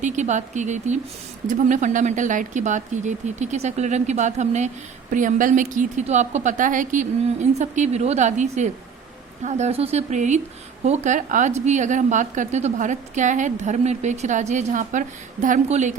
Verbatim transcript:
की बात की गई थी, जब हमने फंडामेंटल राइट की बात की गई थी, ठीक है, सेकुलरिज्म की बात हमने प्रियम्बल में की थी। तो आपको पता है कि इन सब के विरोध आदि से, आदर्शों से प्रेरित होकर आज भी अगर हम बात करते हैं तो भारत क्या है, धर्मनिरपेक्ष राज्य है, जहाँ पर धर्म को लेकर